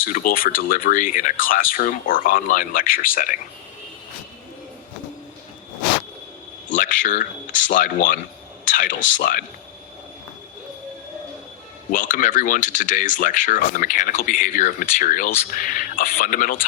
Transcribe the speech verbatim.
suitable for delivery in a classroom or online lecture setting. Lecture Slide one, Title Slide. Welcome everyone to today's lecture on the mechanical behavior of materials, a fundamental topic